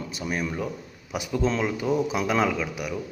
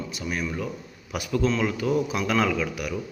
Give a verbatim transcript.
సమయంలో పసుపు కొమ్ములతో కంకణాలు కడతారు.